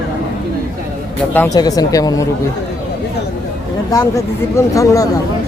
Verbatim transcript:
দাম চাইছেন কেমন মুরব্বি? দাম চাইছি পঞ্চান্ন হাজার।